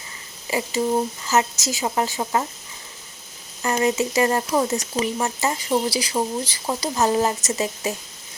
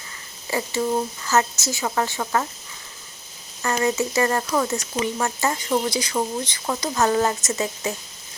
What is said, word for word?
একটু হাঁটছি সকাল সকাল। আর এদিকটা দেখো ওদের স্কুল মাঠটা সবুজে সবুজ, কত ভালো লাগছে দেখতে।